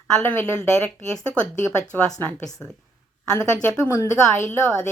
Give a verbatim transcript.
అల్లం వెల్లుల్లి డైరెక్ట్గా వేస్తే కొద్దిగా పచ్చివాసన అనిపిస్తుంది. అందుకని చెప్పి ముందుగా ఆయిల్లో అదే